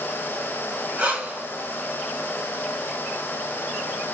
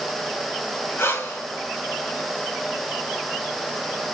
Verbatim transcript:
(no speech)